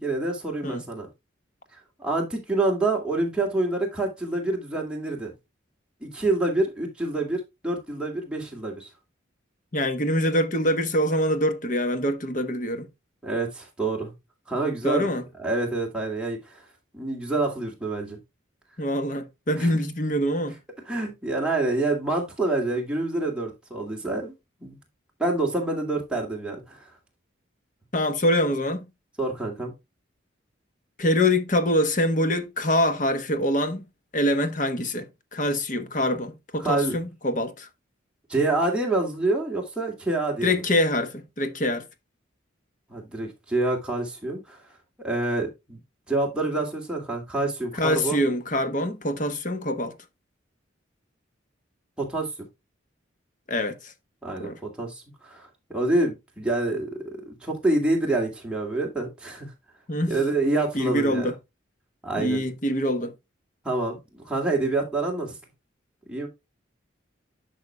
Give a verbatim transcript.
Yine de sorayım ben Hı. sana. Antik Yunan'da olimpiyat oyunları kaç yılda bir düzenlenirdi? iki yılda bir, üç yılda bir, dört yılda bir, beş yılda bir. Yani günümüzde dört yılda birse o zaman da dörttür ya. Ben dört yılda bir diyorum. Evet, doğru. Kanka güzel. Doğru mu? Evet, evet, aynen. Yani güzel akıl yürütme bence. Vallahi ben hiç bilmiyordum ama. Yani aynen. Yani mantıklı bence. Günümüzde de dört olduysa ben de olsam ben de dört derdim yani. Tamam, soruyorum o zaman. Sor kankam. Periyodik tabloda sembolü K harfi olan element hangisi? Kalsiyum, karbon, Kal potasyum, kobalt. C A diye mi yazılıyor yoksa K A diye mi? Direkt K harfi. Direkt K harfi. Ha, direkt C A kalsiyum. Ee, cevapları bir daha söylesene kanka. Kalsiyum, karbon, Kalsiyum, karbon, potasyum, kobalt. potasyum. Evet. Aynen, Doğru. potasyum. O değil yani, çok da iyi değildir yani kimya böyle de. Hı. Yine de iyi Bir bir hatırladın yani. oldu. Aynen. İyi, bir bir oldu. Tamam. Kanka edebiyatlar nasıl? İyi mi?